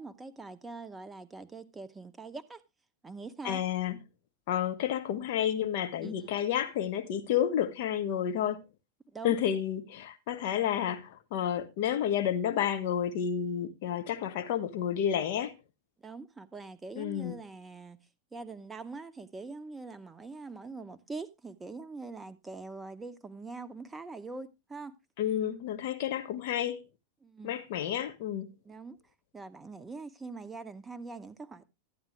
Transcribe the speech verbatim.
một cái trò chơi, gọi là, trò chơi chèo thuyền kayak á, bạn nghĩ sao? À, ờ, cái đó cũng hay nhưng mà tại vì Ừm. kayak thì nó chỉ chứa được hai người thôi, ơ, Đúng. thì có thể là, ờ, nếu mà gia đình đó ba người thì, ờ, chắc là phải có một người đi lẻ. Đúng, hoặc là, kiểu, giống như Ừm. là, gia đình đông á, thì, kiểu, giống như là, mỗi, a, mỗi người một chiếc thì, kiểu, giống như là, chèo rồi đi cùng nhau cũng khá là vui, phải hông? Ừm, mình thấy cái đó cũng hay, Ừm. mát mẻ, ừm. Đúng, rồi bạn nghĩ á khi mà gia đình tham gia những cái hoạt